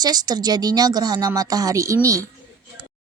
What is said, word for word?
proses terjadinya gerhana matahari ini.